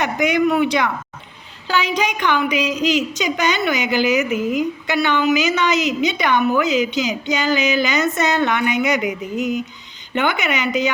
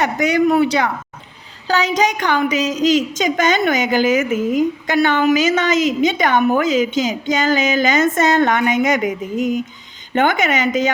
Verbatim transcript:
ပေးမှုကြောင့်လှိုင်ထိတ်ခေါင်တင်ဤချစ်ပန်းနွယ်ကလေးသည်ကနောင်မင်းသား၏မြစ်တာမိုးရေဖြင့်ပြန်လဲလန်းဆန်းလာနိုင်ခဲ့ပေသည်လောကရန်တရား